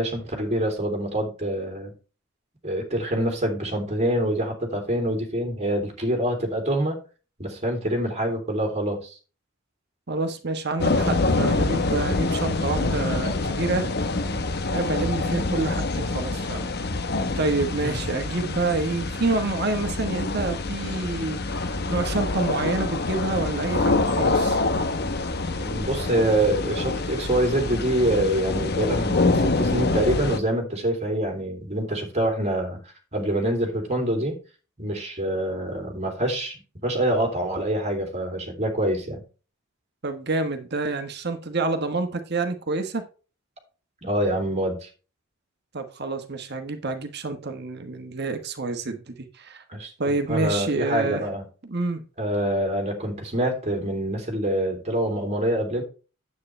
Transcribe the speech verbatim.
شنطة كبيرة يا اسطى بدل ما تقعد آه، تلخم نفسك بشنطتين، ودي حطيتها فين ودي فين. هي الكبير اه تبقى تهمة، بس فاهم تلم الحاجة كلها وخلاص. خلاص ماشي، عندك حق. أنا بجيب بجيب شنطة واحدة كبيرة أحب ألم فيها كل حاجتي وخلاص. طيب ماشي، أجيب بقى إيه في نوع معين مثلا؟ يعني أنت في نوع شنطة معينة بتجيبها ولا أي حاجة وخلاص؟ بص، هي شنطة اكس واي زد دي آه، يعني بقالها ست سنين تقريبا، وزي ما انت شايف هي يعني اللي انت شفتها واحنا قبل ما ننزل في الفندق دي، مش آه، ما فيهاش ما فيهاش اي قطع ولا اي حاجة، فشكلها كويس يعني. طب جامد ده، يعني الشنطة دي على ضمانتك يعني كويسة؟ اه يا عم ودي. طب خلاص مش هجيب هجيب شنطة من من اللي هي اكس واي زد دي. قشطة. طيب انا ماشي. في حاجة آه. بقى، مم. آه، انا كنت سمعت من الناس اللي طلعوا مأمورية قبل